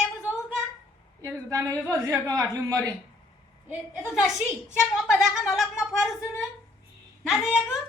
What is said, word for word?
એમ જોઉં કા એ તો તને એ તો જે કા આટલી મરે એ એ તો જશી શેમ બધા કા નલકમાં ફરું છું ને ના દે કો